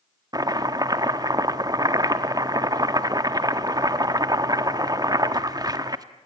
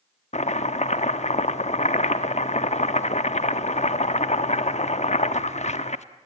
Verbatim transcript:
(no speech)